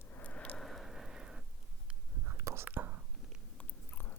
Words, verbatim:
Réponse A.